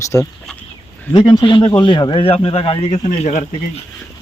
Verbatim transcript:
অবস্থা দেখেন সেখান থেকে করলেই হবে। এই যে আপনারা গাড়ি রেখেছেন এই জায়গা থেকেই